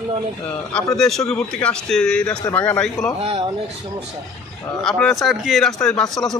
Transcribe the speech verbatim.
আপনাদের সখীপুর থেকে আসতে এই রাস্তায় ভাঙা নাই কোনো? হ্যাঁ, অনেক সমস্যা। আপনার সাইড কি এই রাস্তায় বাস চলাচল